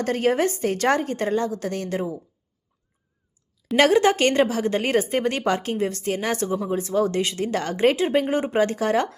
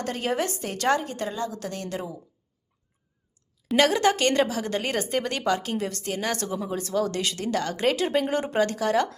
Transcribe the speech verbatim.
ಮಾದರಿಯ ವ್ಯವಸ್ಥೆ ಜಾರಿಗೆ ತರಲಾಗುತ್ತದೆ ಎಂದರು. ನಗರದ ಕೇಂದ್ರ ಭಾಗದಲ್ಲಿ ರಸ್ತೆ ಬದಿ ಪಾರ್ಕಿಂಗ್ ವ್ಯವಸ್ಥೆಯನ್ನು ಸುಗಮಗೊಳಿಸುವ ಉದ್ದೇಶದಿಂದ ಗ್ರೇಟರ್ ಬೆಂಗಳೂರು ಪ್ರಾಧಿಕಾರ